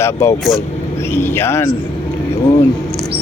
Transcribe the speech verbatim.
Davao Call. Ayan. Yun.